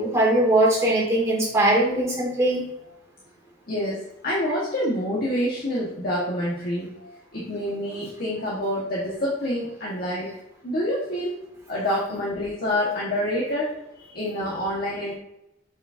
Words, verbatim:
Have you watched anything inspiring recently? Yes, I watched a motivational documentary. It made me think about the discipline and life. Do you feel uh, documentaries are underrated in uh, online